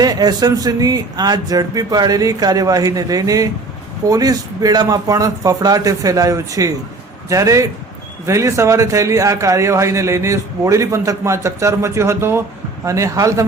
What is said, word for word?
એસએમસીની આ ઝડપી પાડેલી કાર્યવાહીને લઈને પોલીસ બેડામાં પણ ફફડાટ ફેલાયો છે। જ્યારે વહેલી સવારે થયેલી આ કાર્યવાહીને લઈને બોડેલી પંથકમાં ચકચાર મચ્યો હતો અને હાલ